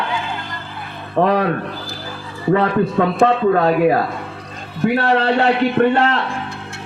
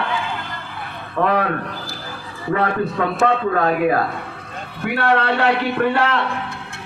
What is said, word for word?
और वापिस पंपापुर आ गया। बिना राजा की प्रजा